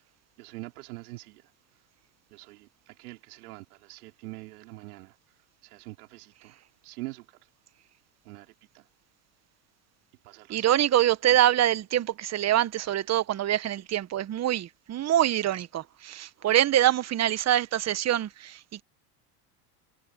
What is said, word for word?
Yo soy una persona sencilla. Yo soy aquel que se levanta a las siete y media de la mañana, se hace un cafecito sin azúcar, una arepita y pasa el resto. Irónico que usted habla del tiempo que se levante, sobre todo cuando viaja en el tiempo. Es muy, muy irónico. Por ende, damos finalizada esta sesión y